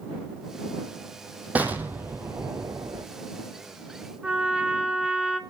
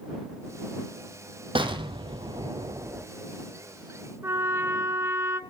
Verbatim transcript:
(no speech)